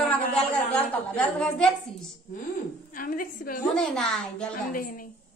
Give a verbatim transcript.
আমাকে বেলগাছ বেলতলা বেলগাছ দেখছিস? হুম আমি দেখছি বেলগাছ মনে নাই বেলগাছ আমি দেখিনি।